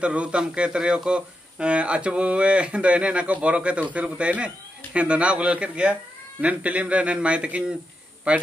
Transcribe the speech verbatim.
Rutam Ketrio Achubu and the Nako Boroket of Sirputene and the Naval Nen film and my taking